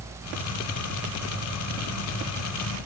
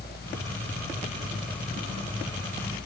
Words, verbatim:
(no speech)